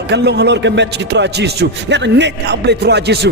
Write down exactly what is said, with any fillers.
Kan long halor ke match ki tra jisu. Ngat net update tra jisu.